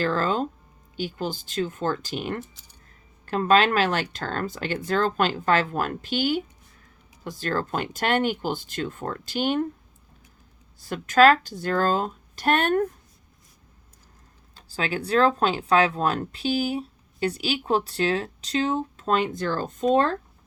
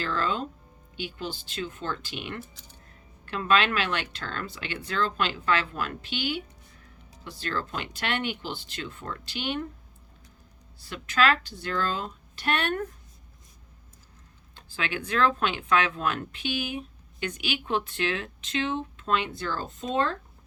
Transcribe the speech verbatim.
zero equals two hundred fourteen. Combine my like terms. I get zero point five one p plus zero point one zero equals two hundred fourteen. Subtract zero, ten. So I get zero point five one p is equal to two point zero four.